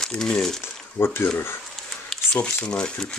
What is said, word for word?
имеет, во-первых, собственное крепление.